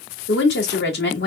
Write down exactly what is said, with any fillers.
The Winchester Regiment